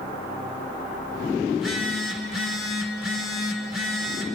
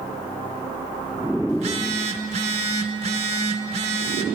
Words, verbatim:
(no speech)